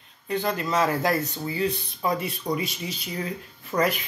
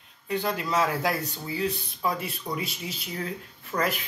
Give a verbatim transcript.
Inside the marinade, that is, we use all this oríṣiríṣi fresh